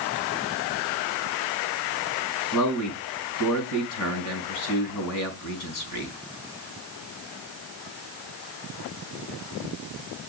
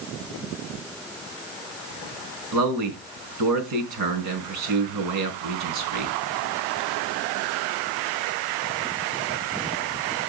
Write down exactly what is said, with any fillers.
Slowly, Dorothy turned and pursued her way up Regent Street.